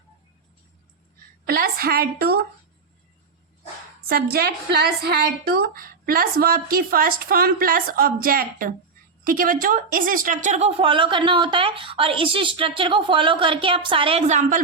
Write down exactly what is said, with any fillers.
Plus had to, subject plus had two plus verb की first form plus object. ठीक है बच्चों, इस स्ट्रक्चर को फॉलो करना होता है और इस स्ट्रक्चर को फॉलो करके आप सारे एग्जाम्पल